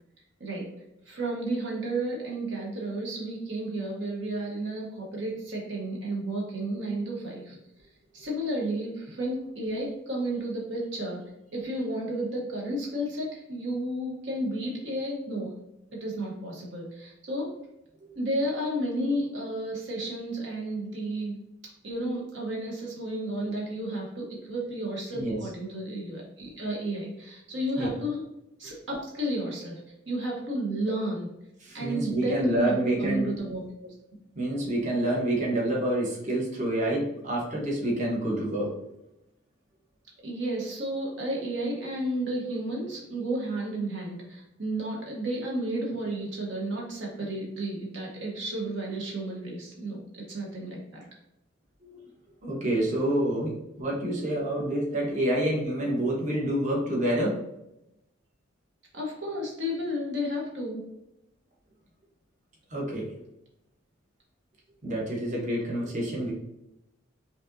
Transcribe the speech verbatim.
Right. From the hunter and gatherers, we came here where we are in a corporate setting and working nine to five. Similarly, when A I come into the picture, if you want with the current skill set, you can beat A I. No, it is not possible. So there are many uh, sessions and the you know awareness is going on that you have to equip yourself Yes. according to the U I uh, A I. So you have Ye- to s- upskill yourself. You have to learn, Means and we can then learn, you we come into can the workforce. means we can learn, we can develop our skills through A I. After this, we can go to work. Yes, so uh, A I and uh, humans go hand in hand. Not they are made for each other, not separately. That it should vanish human race. No, it's nothing like that. Okay, so what you say about this, that A I and human both will do work together? Of course, they will. They have to. Okay, that it is a great conversation.